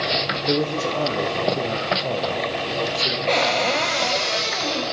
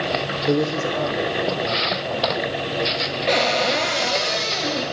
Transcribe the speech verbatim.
Who would his partner appear upon?